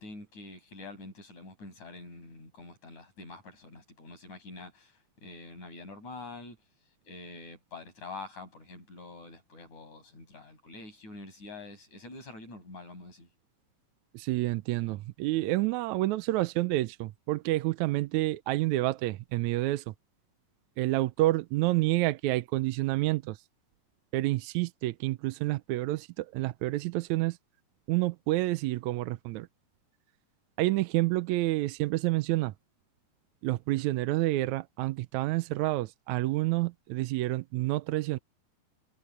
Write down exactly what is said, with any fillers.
en que generalmente solemos pensar en cómo están las demás personas. Tipo, uno se imagina eh, una vida normal, eh, padres trabajan, por ejemplo, después vos entras al colegio, universidades. Es el desarrollo normal, vamos a decir. Sí, entiendo. Y es una buena observación, de hecho, porque justamente hay un debate en medio de eso. El autor no niega que hay condicionamientos, pero insiste que incluso en las peores, situ- en las peores situaciones uno puede decidir cómo responder. Hay un ejemplo que siempre se menciona. Los prisioneros de guerra, aunque estaban encerrados, algunos decidieron no traicionar